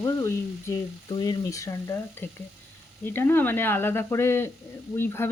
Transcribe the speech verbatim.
ওই যে দইয়ের মিশ্রণটা থেকে। এটা না মানে আলাদা করে ওইভাবে